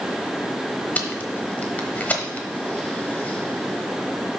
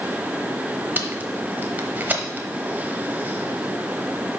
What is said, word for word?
(no speech)